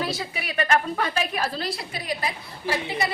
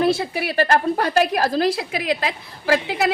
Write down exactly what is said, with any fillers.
शेतकरी येतात, आपण पाहताय की अजूनही शेतकरी येत आहेत. प्रत्येकाने